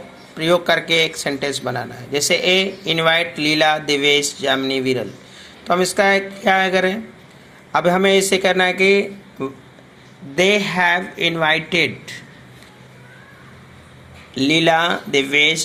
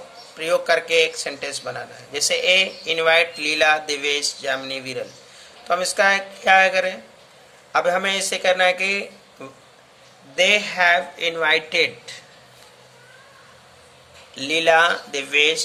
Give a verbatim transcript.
प्रयोग करके एक सेंटेंस बनाना है। जैसे ए इनवाइट लीला दिवेश जामिनी विरल, तो हम इसका क्या करें, अब हमें इसे करना है कि they have invited Leela Divesh